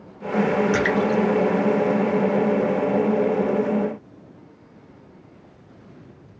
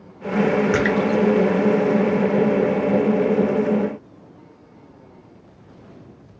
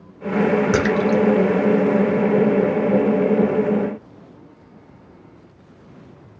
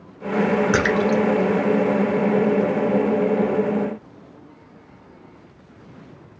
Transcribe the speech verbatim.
(no speech)